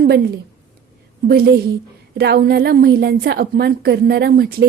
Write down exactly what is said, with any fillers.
बनले. भलेही रावणाला महिलांचा अपमान करणारा म्हटले